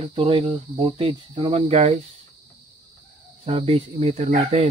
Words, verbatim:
to rail voltage. Ito naman guys sa base emitter natin.